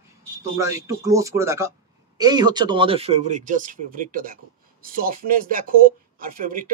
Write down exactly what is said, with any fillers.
তোমরা একটু ক্লোজ করে দেখা, এই হচ্ছে তোমাদের ফেব্রিক, জাস্ট ফেব্রিকটা দেখো, সফটনেস দেখো আর ফেব্রিকটা